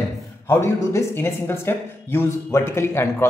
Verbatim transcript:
How do you do this in a single step? Use vertically and cross